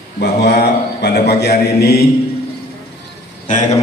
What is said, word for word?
bahwa pada pagi hari ini saya akan